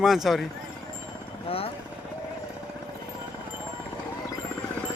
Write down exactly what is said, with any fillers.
माणसावर